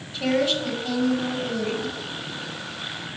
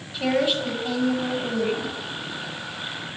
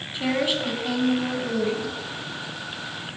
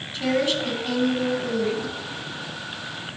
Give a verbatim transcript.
Here's the thing, don't worry.